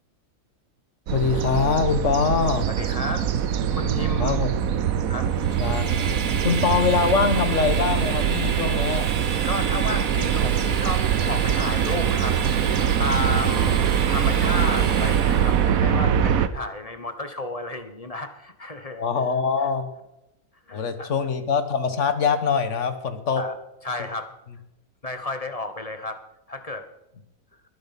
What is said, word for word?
สวัสดีครับคุณปอสวัสดีครับคุณทีมครับผมครับคุณปอเวลาว่างทำอะไรบ้างไหมครับช่วงนี้ก็ถ้าว่างชอบออกไปถ่ายรูปครับตามธรรมชาติอะไรอย่างเงี้ยครับไม่ว่าเป็นถ่ายในมอเตอร์โชว์อะไรอย่างนี้นะอ๋อโอ้แต่ช่วงนี้ก็ธรรมชาติยากหน่อยนะครับฝนตกใช่ครับได้ค่อยได้ออกไปเลยครับถ้าเกิด